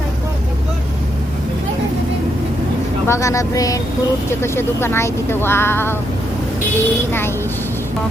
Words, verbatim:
बघा ना फ्रेंड, फ्रूटचे कसे दुकान आहे तिथे. Wow, very nice.